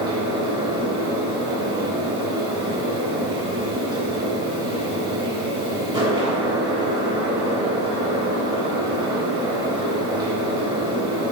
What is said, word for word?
(no speech)